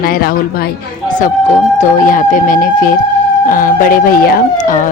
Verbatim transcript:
राहुल भाई सबको। तो यहाँ पे मैंने फिर बड़े भैया और